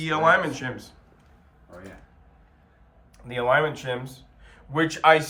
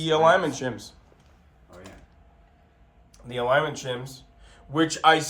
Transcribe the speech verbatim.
the alignment trims. Oh yeah. The alignment trims, which I